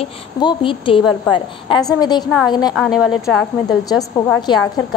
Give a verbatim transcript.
वो भी टेबल पर। ऐसे में देखना आने आने वाले ट्रैक में दिलचस्प होगा कि आखिर